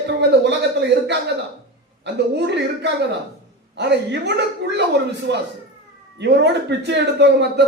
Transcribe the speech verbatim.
இந்த உலகத்துல இருக்காங்க தான், அந்த ஊர்ல இருக்காங்க தான். ஆனா இவனுக்குள்ள ஒரு விசுவாசம், இவனோடு பிச்சை எடுத்தவங்க மத்த